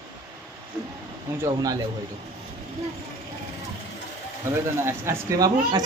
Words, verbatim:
હું જો હું ના લેવું હોય તો હવે તને આઈસ્ક્રીમ આપું.